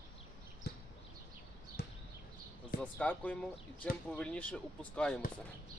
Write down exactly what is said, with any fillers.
Заскакуємо і чим повільніше опускаємося.